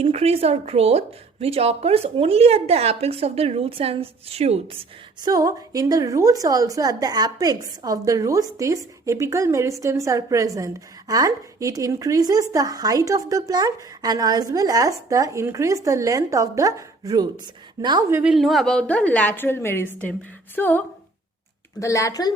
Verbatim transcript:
increase or growth which occurs only at the apex of the roots and shoots. So, in the roots also, at the apex of the roots, these apical meristems are present, and it increases the height of the plant and as well as the increase the length of the roots. Now we will know about the lateral meristem. So, the lateral